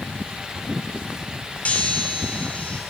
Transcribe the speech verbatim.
(no speech)